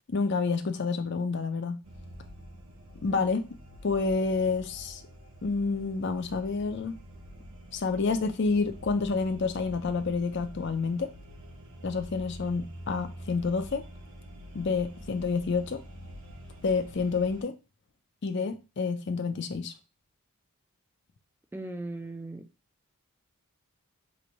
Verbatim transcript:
Nunca había escuchado esa pregunta, la verdad. Vale, pues mm, vamos a ver. ¿Sabrías decir cuántos elementos hay en la tabla periódica actualmente? Las opciones son A ciento doce, B ciento dieciocho, C ciento veinte y D eh, ciento veintiséis. Mm,